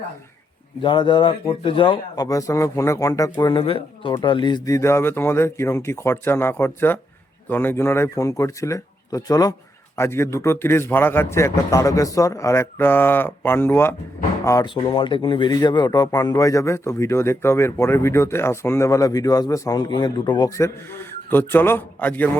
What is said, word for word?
যারা যারা করতে যাও অপারের সঙ্গে ফোনে কন্ট্যাক্ট করে নেবে। তো ওটা লিস্ট দিয়ে দেওয়া হবে তোমাদের কীরকম কী খরচা না খরচা। তো অনেকজনেরাই ফোন করছিলে। তো চলো আজকে দুটো তিরিশ ভাড়া কাটছে, একটা তারকেশ্বর আর একটা পান্ডুয়া, আর ষোলো মালটা এখনই বেরিয়ে যাবে, ওটাও পান্ডুয়ায় যাবে। তো ভিডিও দেখতে হবে এর পরের ভিডিওতে। আর সন্ধ্যেবেলা ভিডিও আসবে সাউন্ড কিংয়ের দুটো বক্সের। তো চলো আজকের মতো